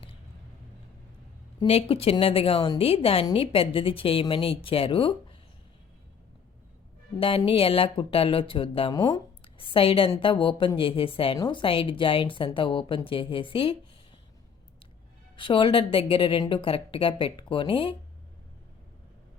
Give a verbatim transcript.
Neck చిన్నదిగా ఉంది, దాన్ని పెద్దది చేయమని ఇచ్చారు. దాన్ని ఎలా కుట్టాలో చూద్దాము. సైడ్ అంతా ఓపెన్ చేసేసాను. సైడ్ జాయింట్స్ అంతా ఓపెన్ చేసేసి షోల్డర్ దగ్గర రెండు కరెక్ట్గా పెట్టుకొని